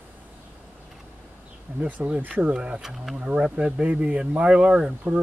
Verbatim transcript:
And this will ensure that. I'm going to wrap that baby in Mylar and put her